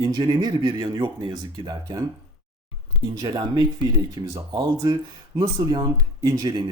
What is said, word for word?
incelenir bir yanı yok ne yazık ki derken incelenmek fiili ekimizi aldı. Nasıl yan? İncelenir.